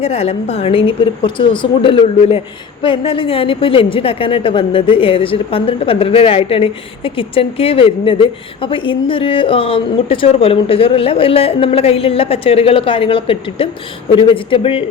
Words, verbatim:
ഭയങ്കര അലമ്പാണ്. ഇനിയിപ്പോൾ ഒരു കുറച്ച് ദിവസം കൊണ്ടല്ലേ ഉള്ളൂ അല്ലേ. അപ്പോൾ എന്നാലും ഞാനിപ്പോൾ ലഞ്ച് ഉണ്ടാക്കാനായിട്ട് വന്നത് ഏകദേശം ഒരു പന്ത്രണ്ട് പന്ത്രണ്ടര ആയിട്ടാണ് ഞാൻ കിച്ചണിക്ക് വരുന്നത്. അപ്പോൾ ഇന്നൊരു മുട്ടച്ചോറ് പോലെ, മുട്ടച്ചോറല്ല, നമ്മളെ കയ്യിലുള്ള പച്ചക്കറികളോ കാര്യങ്ങളൊക്കെ ഇട്ടിട്ട് ഒരു വെജിറ്റബിൾ